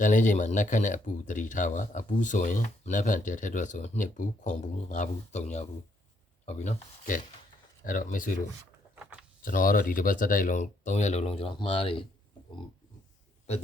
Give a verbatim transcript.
တန်လေးချိန်မှာနက်ခတ်နဲ့အပူတတိထားပါအပူဆိုရင်နက်ဖန်တဲထဲအတွက်ဆိုနှစ်ဘူးခွန်ဘူးငါးဘူးသုံးညဘူးဟုတ်ပြီနော်ကဲအဲ့တော့မိတ်ဆွေတို့ကျွန်တော်ကတော့ဒီတစ်ပတ်စက်တိုက်လုံးသုံးရက်လုံးလုံးကျွန်တော်မှားတယ်